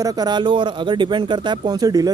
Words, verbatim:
करा लो, और अगर डिपेंड करता है कौन से डीलर